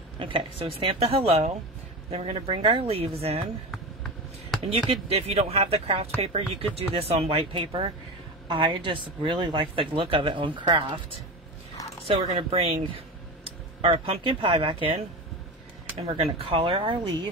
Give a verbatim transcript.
Okay, so we stamp the hello. Then we're going to bring our leaves in. And you could, if you don't have the craft paper, you could do this on white paper. I just really like the look of it on craft. So we're going to bring our pumpkin pie back in, and we're going to color our leaves.